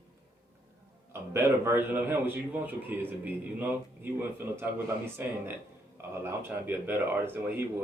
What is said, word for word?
a better version of him, which you want your kids to be, you know? He wasn't finna talk about me saying that. Uh, I'm trying to be a better artist than what he was.